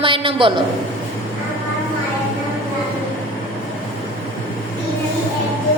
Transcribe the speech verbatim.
মায়ের নাম বলো।